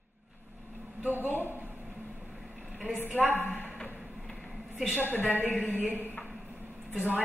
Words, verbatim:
Togo, un esclave s'échappe d'un négrier, faisant